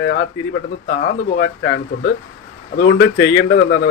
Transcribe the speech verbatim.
ആ തിരി പെട്ടെന്ന് താന്നു പോകാൻ ചാൻസ് ഉണ്ട്. അതുകൊണ്ട് ചെയ്യേണ്ടത് എന്താണെന്ന്